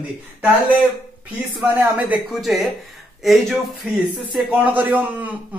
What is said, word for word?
ताहले फिश माने आमे देखुचे ए जो फिश से कौन करियो